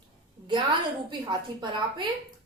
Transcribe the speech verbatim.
ज्ञान रूपी हाथी पर आपे